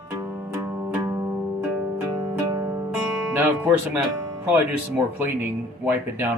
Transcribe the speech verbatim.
Now, of course, I'm going to probably do some more cleaning, wipe it down